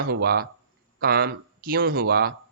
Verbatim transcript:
हुआ, काम क्यों हुआ,